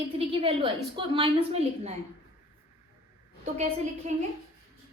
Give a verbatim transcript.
three की value है, इसको माइनस में लिखना है, तो कैसे लिखेंगे,